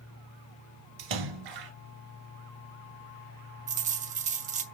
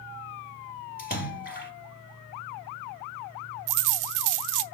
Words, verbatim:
(no speech)